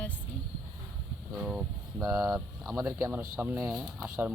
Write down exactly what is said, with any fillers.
তো আমাদের ক্যামেরার সামনে আসার